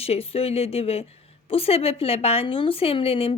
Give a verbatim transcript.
şey söyledi ve bu sebeple ben Yunus Emre'nin